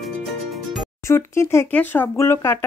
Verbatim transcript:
ছুটকি থেকে সবগুলো কাটা